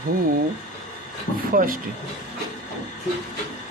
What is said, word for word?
who first